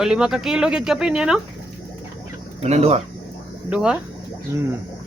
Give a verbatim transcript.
O lima ka kilo gid kapin yan, no? Manang duha. Duha? Hmm.